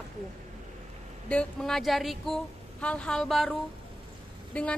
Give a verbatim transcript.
aku, de- mengajariku hal-hal baru dengan